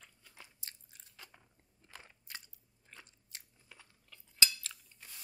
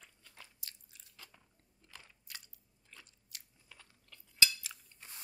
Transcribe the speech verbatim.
(no speech)